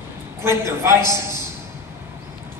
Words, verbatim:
Quit their vices.